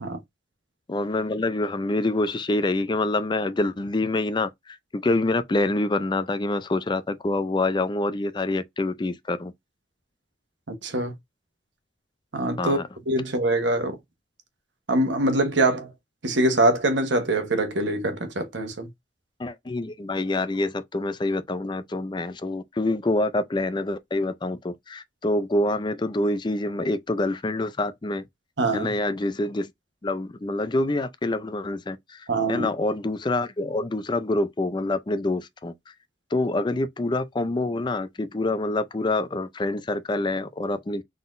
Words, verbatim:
हाँ। और मैं मतलब हम मेरी कोशिश यही रहेगी कि मतलब मैं जल्दी में ही ना, क्योंकि अभी मेरा प्लान भी बनना था कि मैं सोच रहा था गोवा वुआ जाऊं और ये सारी एक्टिविटीज करूं। अच्छा। हाँ तो हाँ। ये अच्छा रहेगा। अब मतलब कि आप किसी के साथ करना चाहते हैं या फिर अकेले ही करना चाहते हैं सब? नहीं नहीं भाई यार, ये सब तो मैं सही बताऊं ना तो मैं तो, क्योंकि गोवा का प्लान है तो सही बताऊं तो तो गोवा में तो दो ही चीजें, एक तो गर्लफ्रेंड हो साथ में, है ना, हाँ या जिसे जिस लव मतलब जो भी आपके लव्ड वंस हैं, है हाँ। ना, और दूसरा और दूसरा ग्रुप हो, मतलब अपने दोस्त हो। तो अगर ये पूरा कॉम्बो हो ना, कि पूरा मतलब पूरा फ्रेंड सर्कल है और अपनी